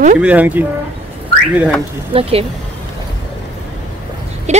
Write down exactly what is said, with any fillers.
Give me the hanky. Give me the hanky. Okay.